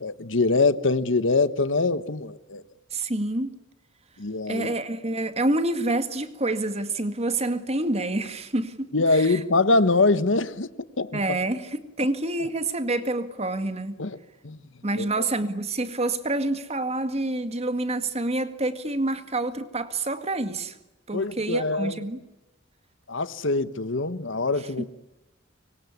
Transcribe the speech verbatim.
direta, indireta, né? Como- Sim. e É, aí, é, é é um universo de coisas assim que você não tem ideia. e aí paga nós, né? É, tem que receber pelo corre, né? Mas, nossa, amigo, se fosse para a gente falar de, de iluminação, ia ter que marcar outro papo só para isso, porque Pois ia longe, é, viu? aceito, viu? A hora que